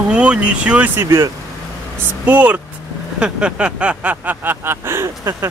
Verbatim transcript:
О, ничего себе! Спорт!